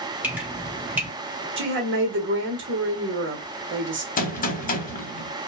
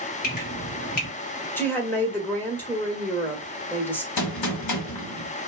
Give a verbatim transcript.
She had made the grand tour in Europe. They just